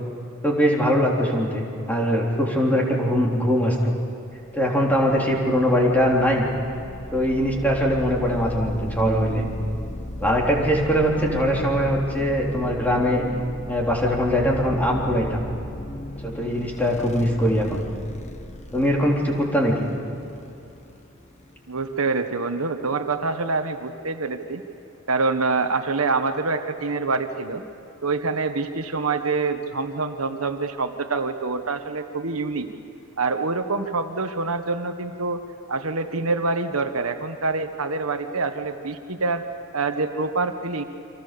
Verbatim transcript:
তো বেশ ভালো লাগতো শুনতে। আর খুব সুন্দর একটা ঘুম ঘুম আসতো। তো এখন তো আমাদের সেই পুরোনো বাড়িটা আর নাই। তো এই জিনিসটা আসলে মনে পড়ে মাঝে মধ্যে ঝড় হইলে। আর একটা বিশেষ করে হচ্ছে ঝড়ের সময় হচ্ছে তোমার গ্রামে আহ, বাসায় যখন যাইতাম তখন আম কুড়াইতাম। তো তো এই জিনিসটা খুব মিস করি এখন। তুমি এরকম কিছু করতা নাকি? বুঝতে পেরেছি বন্ধু, তোমার কথা আসলে আমি বুঝতেই পেরেছি। কারণ আহ, আসলে আমাদেরও একটা টিনের বাড়ি ছিল। তো ওইখানে বৃষ্টির সময় যে ঝমঝম ঝমঝম যে শব্দটা হইতো ওটা আসলে খুবই ইউনিক। আর ওইরকম শব্দ শোনার জন্য কিন্তু আসলে টিনের বাড়ি দরকার। এখনকার এই ছাদের বাড়িতে আসলে বৃষ্টিটার আহ, যে প্রপার ফিলিং